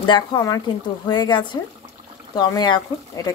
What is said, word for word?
দেখো আমার কিন্তু হয়ে গেছে। তো আমি এখন এটা